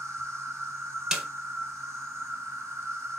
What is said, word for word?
(no speech)